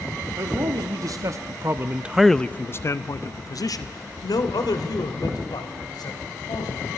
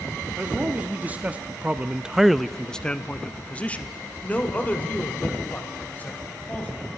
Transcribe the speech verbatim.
As long as we discuss the problem entirely from the standpoint of the physician, no other view of medical life is accepted or plausible.